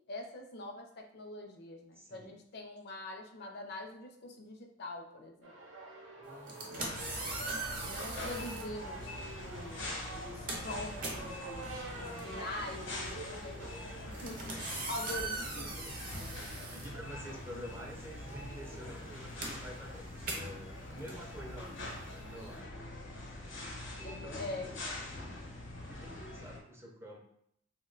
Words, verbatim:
essas novas tecnologias, né? Então a gente tem uma área chamada análise do discurso digital, por exemplo. Nós produzimos os sons, os binários, os algoritmos. E para vocês programarem, vocês direcionam para o departamento. A mesma coisa lá do lado. É. O que você sabe do seu campo?